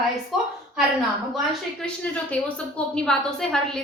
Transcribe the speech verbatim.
इसको हरना। भगवान श्री कृष्ण जो थे वो सबको अपनी बातों से हर